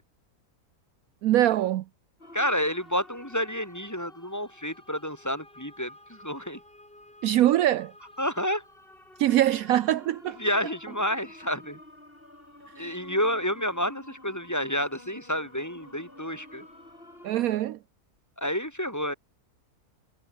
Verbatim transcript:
Não. Cara, ele bota uns alienígenas tudo mal feito pra dançar no clipe. É bizonho. Jura? Que viajada. Viaja demais, sabe? E eu, eu me amarro nessas coisas viajadas, assim, sabe? Bem, bem tosca. Uhum. Aí ferrou.